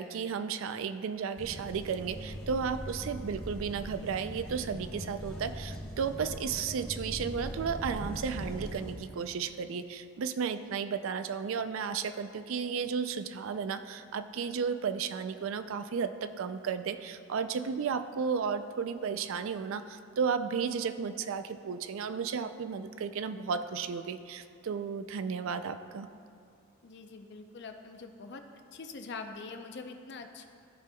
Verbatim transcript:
कि हम शा एक दिन जाके शादी करेंगे, तो आप उससे बिल्कुल भी ना घबराएं। ये तो सभी के साथ होता है। तो बस इस सिचुएशन को ना थोड़ा आराम से हैंडल करने की कोशिश करिए। बस मैं इतना ही बताना चाहूँगी और मैं आशा करती हूँ कि ये जो सुझाव है ना आपकी जो परेशानी को ना काफ़ी हद तक कम कर दे। और जब भी आपको और थोड़ी परेशानी हो ना तो आप बेझिझक मुझसे आके पूछेंगे और मुझे आपकी मदद करके ना बहुत खुशी होगी। तो धन्यवाद आपका। जी, जी, बिल्कुल, आपने मुझे बहुत अच्छी सुझाव दिए, मुझे अब इतना अच्छा